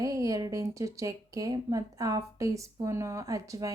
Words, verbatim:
ಎರಡು ಇಂಚು ಚಕ್ಕೆ ಮತ್ತು ಹಾಫ್ ಟೀ ಸ್ಪೂನು ಅಜ್ವಾಯಿನ್